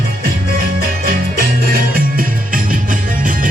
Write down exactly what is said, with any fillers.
(no speech)